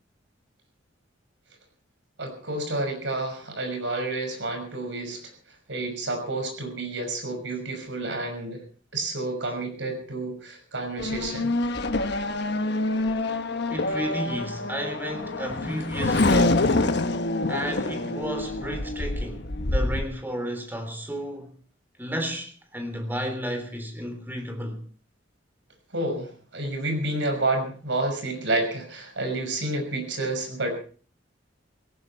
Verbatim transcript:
Uh, Costa Rica, I've always want to visit. It's supposed to be uh, so beautiful and so committed to conversation. It really is. I went a few years ago and it was breathtaking. The rainforests are so lush and the wildlife is incredible. Oh, you've been a what was it like? Uh, you've seen a pictures, but